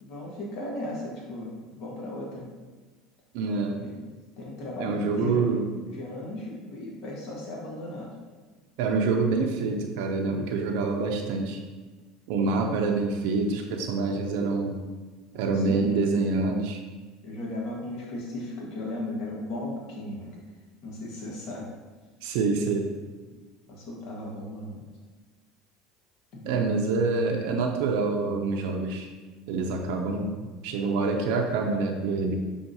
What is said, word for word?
Vamos ficar nessa, tipo, vamos pra outra. É, Tem um é trabalho um inteiro jogo, de anos e vai só ser abandonado. era um jogo bem feito, cara. Eu lembro que eu jogava bastante. O mapa era bem feito, os personagens eram, eram Sim, bem desenhados. eu jogava um específico que eu lembro que era um Bomb King. Não sei se você sabe. Sei, sei. Só soltava bomba, mano. É, mas é, é natural alguns jogos. Eles acabam. Chega uma hora que acaba, né? pra ele.